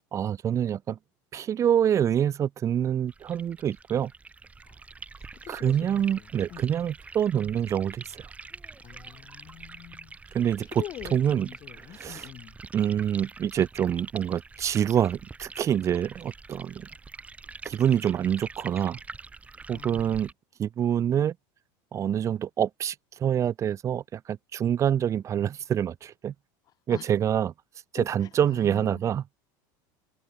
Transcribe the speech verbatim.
아 저는 약간 필요에 의해서 듣는 편도 있고요. 그냥 네 그냥 틀어 놓는 경우도 있어요. 근데 이제 네. 보통은 문제예요? 음음. 음 이제 좀 뭔가 지루한 특히 인제 어떤 기분이 좀 안 좋거나 혹은 기분을 어느 정도 업 시켜야 돼서 약간 중간적인 밸런스를 맞출 때 그러니까 제가 제 단점 중에 하나가